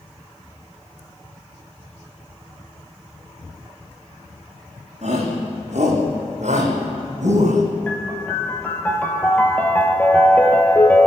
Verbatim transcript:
(no speech)